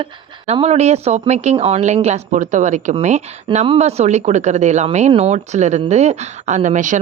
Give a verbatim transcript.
நம்மளுடைய soap making online class பொறுத்த வரைக்குமே நம்ம சொல்லி கொடுக்கறது எல்லாமே நோட்ஸ்லேருந்து அந்த மெஷர்